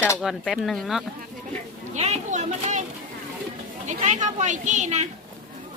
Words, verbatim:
เจ้าก่อนแป๊บหนึ่งเนาะย้ายหัวมาเลยไม่ใช่ข้าวบอยกี้นะ